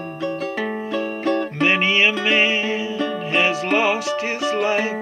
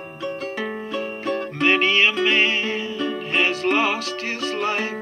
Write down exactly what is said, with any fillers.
Many a man has lost his life